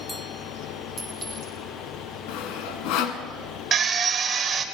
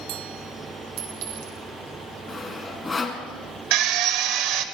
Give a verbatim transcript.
(no speech)